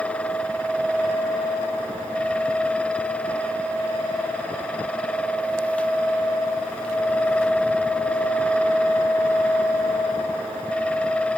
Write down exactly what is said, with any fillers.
(no speech)